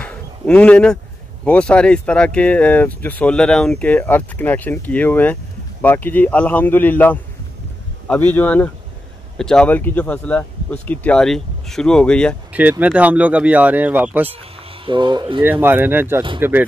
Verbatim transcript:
उन्होंने ना बहुत सारे इस तरह के जो सोलर हैं उनके अर्थ कनेक्शन किए हुए हैं। बाकी जी अल्हम्दुलिल्लाह अभी जो है ना चावल की जो फसल है उसकी तैयारी शुरू हो गई है। खेत में थे हम लोग, अभी आ रहे हैं वापस। तो ये हमारे ना चाचू के बेटे